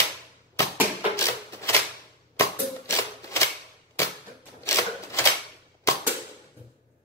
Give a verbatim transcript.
(no speech)